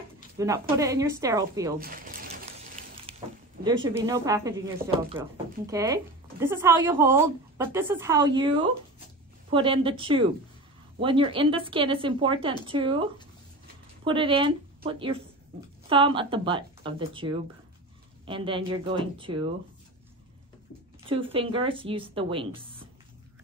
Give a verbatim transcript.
Do not put it in your sterile field. There should be no package in your sterile field. Okay? This is how you hold, but this is how you put in the tube. When you're in the skin, it's important to put it in, put your thumb at the butt of the tube, and then you're going to, two fingers, use the wings.